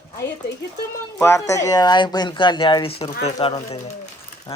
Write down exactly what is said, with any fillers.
पार त्याची आई बहीण काढली अडीचशे रुपये काढून त्याच्या